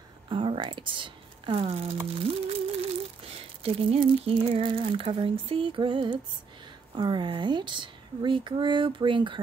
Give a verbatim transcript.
All right. Um, digging in here, uncovering secrets. All right. Regroup, reincarnate.